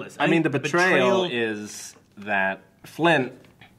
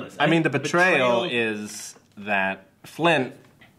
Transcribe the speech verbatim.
I mean, the betrayal, betrayal is that Flint